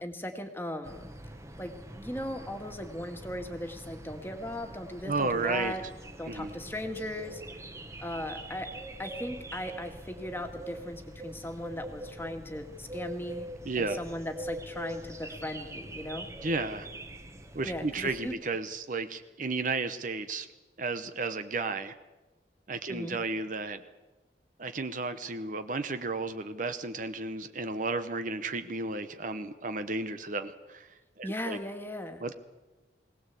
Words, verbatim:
And second, um, like, you know, all those like warning stories where they're just like, don't get robbed, don't do this, don't Oh, do right. that, don't talk to Mhm. strangers. Uh, I I think I, I figured out the difference between someone that was trying to scam me and Yeah. someone that's like trying to befriend me, you know? Yeah. Which can Yeah, be because if tricky you because, like, in the United States, as as a guy, I can tell hmm you that I can talk to a bunch of girls with the best intentions, and a lot of them are gonna treat me like I'm I'm a danger to them. And, Yeah, like, yeah, yeah. what?